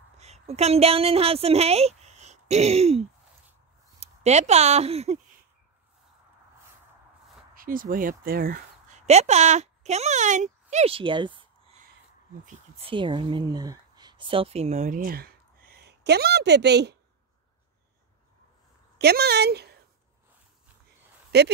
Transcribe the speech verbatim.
We'll come down and have some hay. Pippa. She's way up there. Pippa, come on. There she is. I don't know if you can see her. I'm in uh, selfie mode, yeah. Come on, Pippi. Come on.